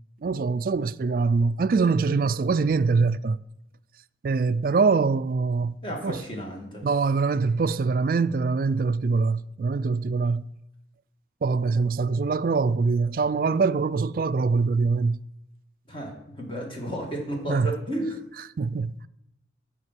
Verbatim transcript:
Non lo so, non so come spiegarlo, anche se non c'è rimasto quasi niente in realtà. Eh, però È affascinante. no, è veramente il posto è veramente, veramente particolare, veramente particolare. Poi vabbè, siamo stati sull'Acropoli, avevamo l'albergo proprio sotto l'Acropoli praticamente. Eh, beh, ti voglio Eh. allora.